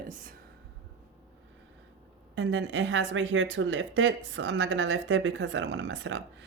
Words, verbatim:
And then it has right here to lift it, so I'm not gonna lift it because I don't want to mess it up.